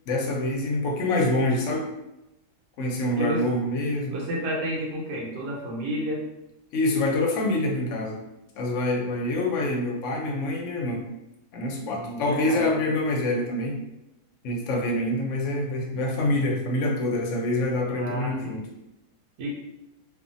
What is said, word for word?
Dessa vez indo um pouquinho mais longe, sabe? Conhecer um E lugar você, novo mesmo. você pretende ir com quem? Toda a família? Isso, vai toda a família aqui em casa. As vai, vai eu, vai meu pai, minha mãe e minha irmã. Vai nós quatro. Hum, Talvez a legal. minha irmã mais velha também. A gente tá vendo ainda, mas é, vai, vai a família, a família toda. Dessa vez vai dar pra ir todo Ah, mundo sim. junto. E